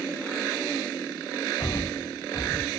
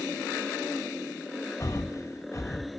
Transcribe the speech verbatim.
(no speech)